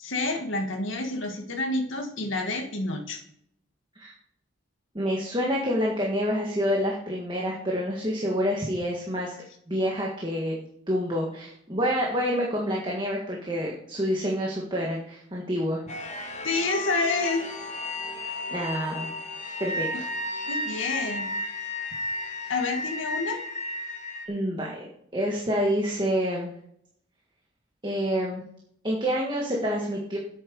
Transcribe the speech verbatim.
C, Blancanieves y los siete enanitos, y la D, Pinocho. Me suena que Blancanieves ha sido de las primeras, pero no estoy segura si es más vieja que Dumbo. Voy a, voy a irme con Blancanieves porque su diseño es súper antiguo. Sí, esa es. Ah, perfecto. Muy bien. A ver, dime una. Mm, Vale, esta dice, eh, ¿en qué año se transmitió